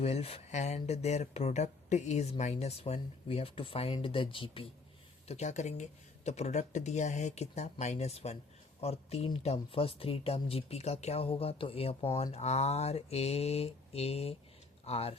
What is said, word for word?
twelve and their product is minus one, we have to find the G P. तो क्या करेंगे, तो product दिया है कितना माइनस वन और तीन term first three term GP का क्या होगा, तो ए upon R A A R